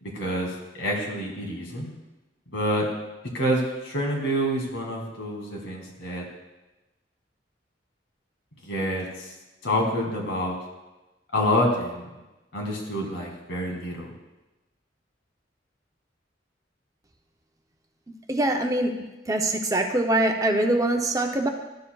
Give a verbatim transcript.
because actually it isn't, but because Chernobyl is one of those events that gets talked about a lot and understood like very little. Yeah, I mean, that's exactly why I really wanted to talk about.